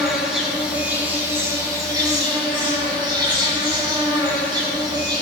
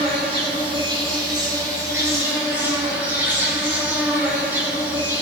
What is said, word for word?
(no speech)